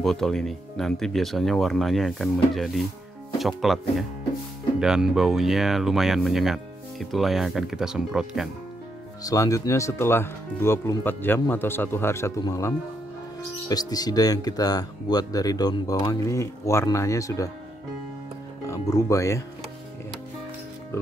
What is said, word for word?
botol ini. Nanti biasanya warnanya akan menjadi coklat ya, dan baunya lumayan menyengat. Itulah yang akan kita semprotkan. Selanjutnya setelah dua puluh empat jam atau satu hari satu malam, pestisida yang kita buat dari daun bawang ini warnanya sudah berubah ya.